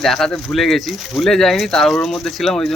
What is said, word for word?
দেখাতে ভুলে গেছি, ভুলে যাইনি, তার ওর মধ্যে ছিলাম, ওই